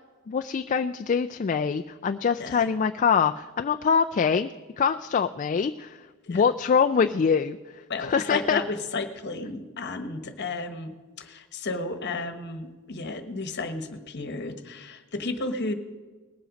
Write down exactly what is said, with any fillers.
What are you going to do to me? I'm just Yeah. turning my car. I'm not parking. You can't stop me. Yeah. What's wrong with you? Well, it's like that with cycling and, um, so, um, yeah, new signs have appeared. The people who